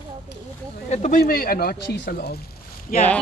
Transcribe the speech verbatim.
Ito ba yung may ano, cheese sa loob? Yeah.